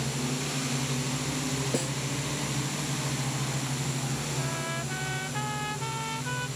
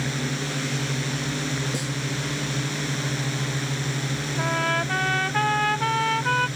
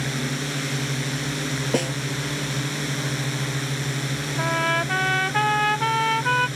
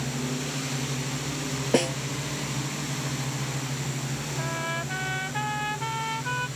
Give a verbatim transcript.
(no speech)